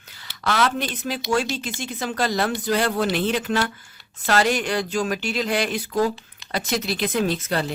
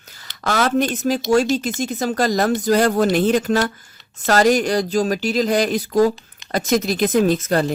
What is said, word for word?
आपने इसमें कोई भी किसी किस्म का लम्स जो है वो नहीं रखना। सारे जो मटेरियल है इसको अच्छे तरीके से मिक्स कर लें।